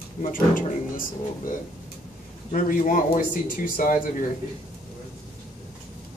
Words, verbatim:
I'm going to try turning this a little bit. Remember, you want to always see two sides of your